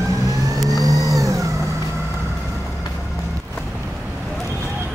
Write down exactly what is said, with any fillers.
(no speech)